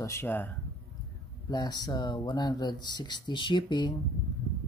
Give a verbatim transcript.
siya plus uh, one hundred sixty shipping